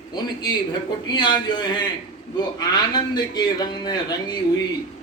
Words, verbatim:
उनकी भकुटियां जो हैं वो आनंद के रंग में रंगी हुई